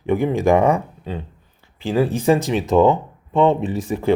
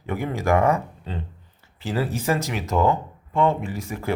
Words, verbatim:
여기입니다. 음. B는 이 센티미터 per 밀리세컨